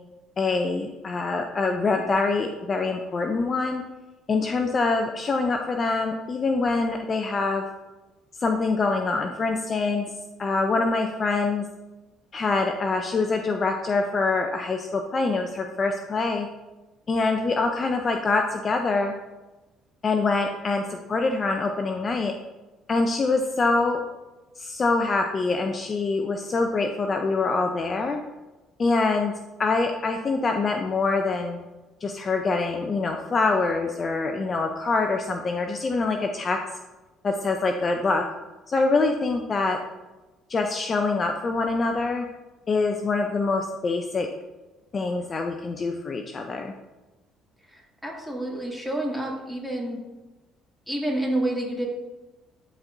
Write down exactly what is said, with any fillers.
a, uh, a very, very important one in terms of showing up for them, even when they have something going on. For instance, uh, one of my friends had, uh, she was a director for a high school play, and it was her first play. And we all kind of like got together and went and supported her on opening night. And she was so, so happy, and she was so grateful that we were all there. And I, I think that meant more than just her getting, you know, flowers or, you know, a card or something, or just even like a text that says like good luck. So I really think that just showing up for one another is one of the most basic things that we can do for each other. Absolutely, showing up even even in the way that you did